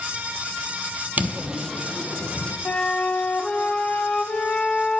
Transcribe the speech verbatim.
(no speech)